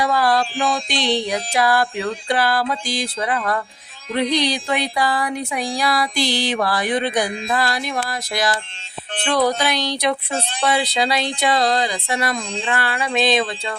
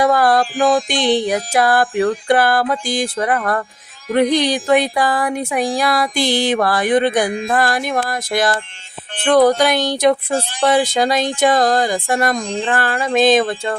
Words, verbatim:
वाप्नोति यच्चाप्युत्क्रामतीश्वरः गृहीत्वैतानि संयाति वायुर्गन्धानि वाशयात् श्रोत्रै चक्षुस्पर्शनै च रसनं घ्राणमेव च